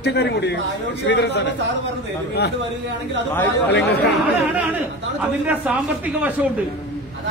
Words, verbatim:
കാര്യം കൂടി ശ്രീധരൻ സാറ് അതിന്റെ സാമ്പത്തിക വശമുണ്ട്.